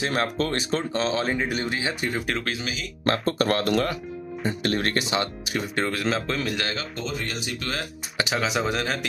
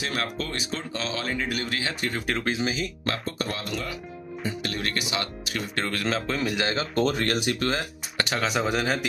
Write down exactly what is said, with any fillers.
से मैं आपको इसको ऑल इंडिया डिलीवरी है थ्री फिफ्टी रुपीज में ही मैं आपको करवा दूंगा। डिलीवरी के साथ थ्री फिफ्टी रुपीज में आपको मिल जाएगा। कोर रियल सीपीयू है, अच्छा खासा वजन है,